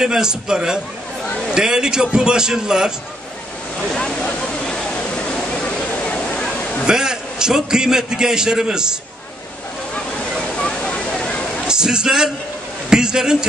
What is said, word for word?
mensupları, değerli köprübaşılılar ve çok kıymetli gençlerimiz, sizler bizlerin